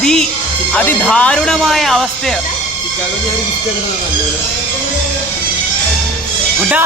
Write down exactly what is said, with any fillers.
അതി അതിദാരുണമായ അവസ്ഥ.